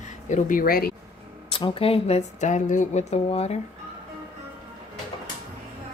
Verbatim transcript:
it'll be ready. Okay, let's dilute with the water.